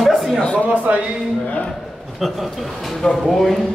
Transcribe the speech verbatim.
É assim, ó, só no açaí. É. Coisa boa, hein?